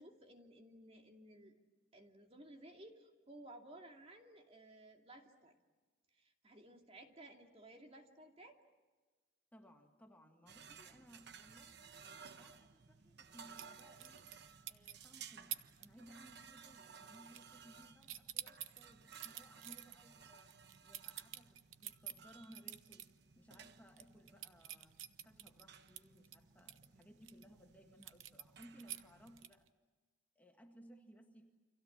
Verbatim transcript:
باشوف إن إن إن ال النظام الغذائي هو عبارة عن آآ lifestyle فهتبقي مستعدة إنِّك تغيّري الlifestyle بتاعِك؟ طبعًا، طبعًا. ما بُصّي أنا والله ما عارفة أوصف لِك بس الموضوع ده إيه، آآ طعمه حلو. أنا عايزة أعمل حاجة وكمان عايزة أشوف إن هي طعمه في نفس الوقت كويس، اللي هو أعمله بقى و وأبقى قاعدة مت متقدّرة وأنا باكل، مش عارفة آكل بقى فاكهة براحتي، مش عارفة الحاجات دي كلّها باتضايق منها أوي بصراحة. فأنتِ لو تعرفي بقى آآ أكل صحّي بس يك